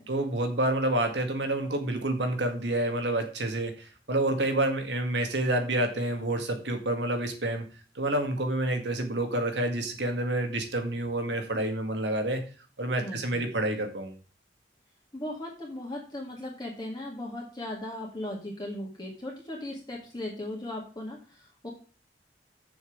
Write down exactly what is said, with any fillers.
तो बहुत बार मतलब आते हैं तो मैंने उनको बिल्कुल बंद कर दिया है मतलब अच्छे से। मतलब और कई बार मे मैसेज ऐप भी आते हैं व्हाट्सएप के ऊपर मतलब स्पैम, तो मतलब उनको भी मैंने एक तरह से ब्लॉक कर रखा है जिसके अंदर मैं डिस्टर्ब नहीं हूँ और मेरे पढ़ाई में मन लगा रहे और मैं अच्छे से हाँ। मेरी पढ़ाई कर पाऊँ। बहुत बहुत मतलब कहते हैं ना, बहुत ज़्यादा आप लॉजिकल होके छोटी-छोटी स्टेप्स लेते हो जो आपको ना वो